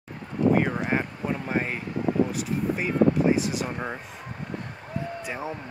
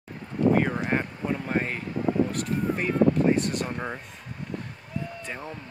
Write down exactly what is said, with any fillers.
We are at one of my most favorite places on earth, Del